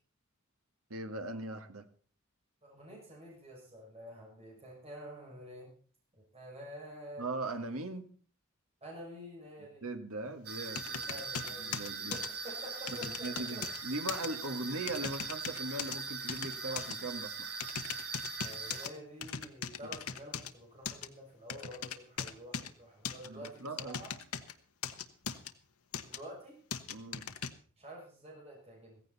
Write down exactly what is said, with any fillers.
ايه بقى انهي واحدة؟ أغنية سمير دي يسطا، لا حبيت أمري. أنا اه انا مين؟ أنا مين هادي. ضد ده دي أنا دي هادي. دي دي بقى الأغنية اللي من خمسة في المية اللي ممكن تجيب لي كتاب عشان كده ما بسمعها. الأغنية دي تعرف إن أنا كنت بكرهها جدا في الأول، وأنا بقول حلوة حلوة أنا دلوقتي بكرهها. بصراحة. دلوقتي مم. مش عارف إزاي بدأت تعجبني.